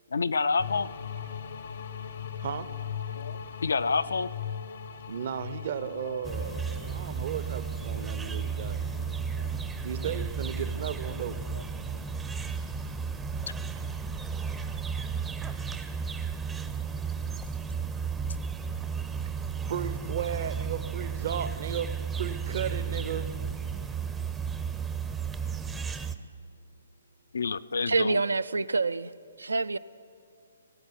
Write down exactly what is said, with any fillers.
And he got an iPhone? Huh? He got an iPhone? No, he got a, uh, I don't know what type of phone that is he got. He said he's finna get another one though. Free swag, nigga, free dark, nigga, free cutting, nigga. You look heavy on that free cutty. Heavy.